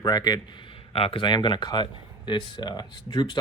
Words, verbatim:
bracket because uh, I am going to cut this uh, droop stop